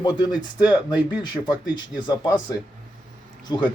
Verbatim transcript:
Одиниць це найбільші фактичні запаси. Слухайте,